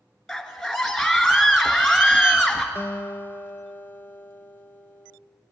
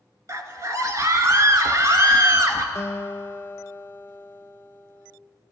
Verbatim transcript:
(no speech)